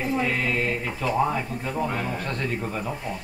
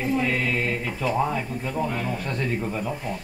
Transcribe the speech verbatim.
Et, et, et Thorin et toute la bande, non, ça c'est des copains d'enfance.